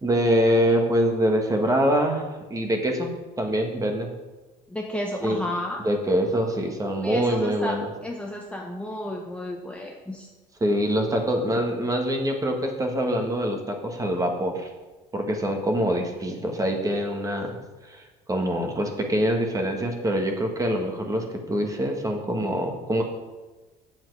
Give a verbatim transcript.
De, pues, de deshebrada y de queso también venden. De queso, Sí, ajá. de queso, sí, son Uy, muy, esos muy están, buenos. esos están muy, muy buenos. Sí, los tacos, más, más bien yo creo que estás hablando de los tacos al vapor, porque son como distintos, ahí tienen unas como pues pequeñas diferencias, pero yo creo que a lo mejor los que tú dices son como, como